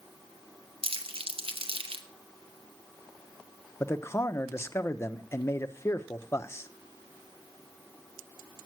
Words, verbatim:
But the coroner discovered them and made a fearful fuss.